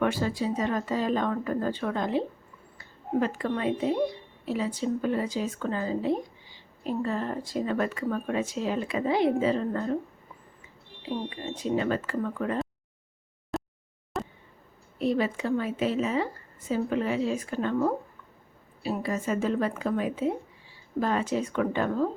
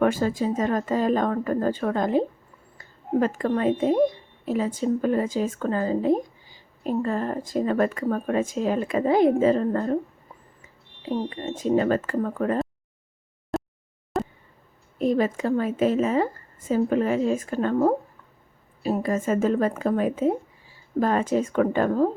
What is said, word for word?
పొడిసి వచ్చిన తర్వాత ఎలా ఉంటుందో చూడాలి. బతుకమ్మ అయితే ఇలా సింపుల్గా చేసుకున్నానండి. ఇంకా చిన్న బతుకమ్మ కూడా చేయాలి కదా, ఇద్దరు ఉన్నారు. ఇంకా చిన్న బతుకమ్మ కూడా, ఈ బతుకమ్మ అయితే ఇలా సింపుల్గా చేసుకున్నాము. ఇంకా సద్దుల బతుకమ్మ అయితే బాగా చేసుకుంటాము.